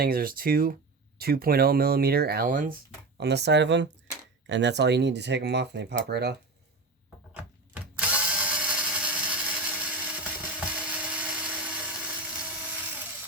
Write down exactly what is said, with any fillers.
There's two two point oh millimeter Allens on the side of them, and that's all you need to take them off, and they pop right off.